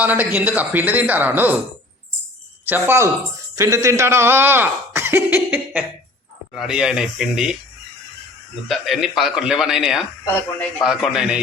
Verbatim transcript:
అంటే గిందుక పిండి తింటారా నువ్వు చెప్పావు పిండి తింటానో రెడీ అయినాయి పిండి ముద్ద ఎన్ని పదకొండు లెవెన్ అయినాయా పదకొండు అయినాయి